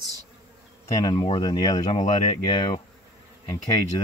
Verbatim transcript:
thinning more than the others. I'm gonna let it go and cage